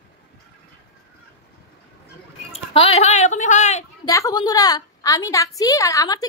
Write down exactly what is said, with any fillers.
হয় হয় এরকমই হয়। দেখো বন্ধুরা, আমি ডাকছি আর আমার থেকে